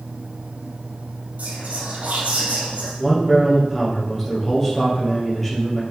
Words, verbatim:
One barrel of powder was their whole stock of ammunition.